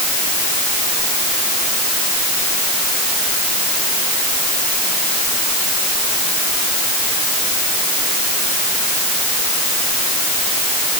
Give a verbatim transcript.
(no speech)